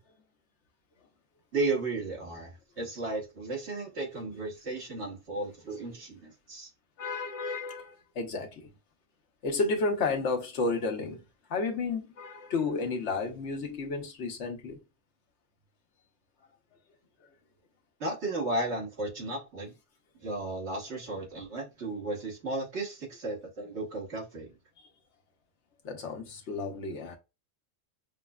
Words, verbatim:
They really are. It's like listening to a conversation unfold through instruments. Exactly. It's a different kind of storytelling. Have you been to any live music events recently? Not in a while, unfortunately. The last resort I went to was a small acoustic set at a local cafe. That sounds lovely. And